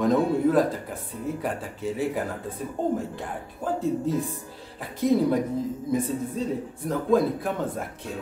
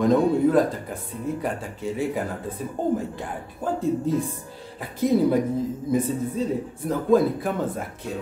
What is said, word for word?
Mwanaume yule atakasirika, atakereka na atasema oh my god, what is this? Lakini message zile zinakuwa ni kama za kero.